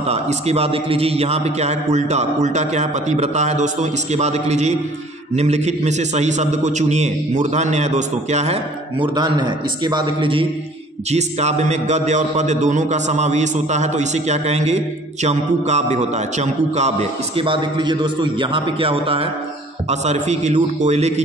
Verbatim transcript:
था। इसके बाद देख लीजिए यहाँ पे क्या है, उल्टा, उल्टा क्या है, पतिव्रता है दोस्तों। इसके बाद देख लीजिए निम्नलिखित में से सही शब्द को चुनिए, मूर्धन्य है दोस्तों, क्या है, मूर्धन्य है। इसके बाद देख लीजिए जिस काव्य में गद्य और पद्य दोनों का समावेश होता है तो इसे क्या कहेंगे, चंपू काव्य होता है, चंपू काव्य। इसके बाद देख लीजिए दोस्तों यहाँ पे क्या होता है, असरफी की लूट, कोयले की